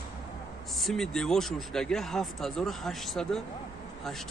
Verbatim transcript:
سمی دیوار شوشدگی هفت هزار و هشتصد و هشتاد